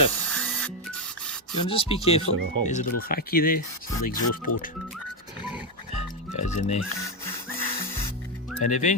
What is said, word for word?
You're gonna just be careful. There's a little fakey there, so the exhaust port goes in there. And eventually